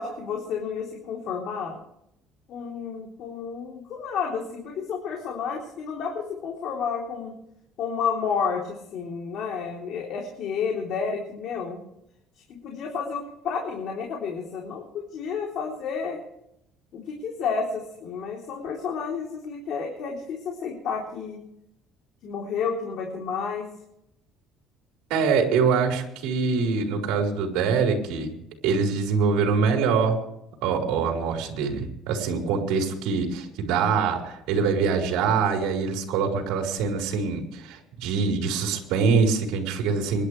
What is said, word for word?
que você não ia se conformar com, com, com nada, assim, porque são personagens que não dá para se conformar com, com uma morte, assim, né? Acho que ele, o Derek, meu, acho que podia fazer o que, pra mim, na minha cabeça, não podia fazer o que quisesse, assim, mas são personagens assim, que, é, que é difícil aceitar que, que morreu, que não vai ter mais. É, eu acho que no caso do Derek, eles desenvolveram melhor a, a morte dele. Assim, o contexto que, que dá, ele vai viajar, e aí eles colocam aquela cena assim de, de suspense, que a gente fica assim.